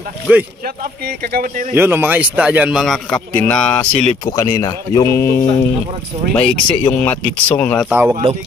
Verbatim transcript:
Goy. Shout out kay kagawad ni. Yun ang mga isda diyan mga kaptin na silip ko kanina. Yung maiksi yung matitso na tawag daw.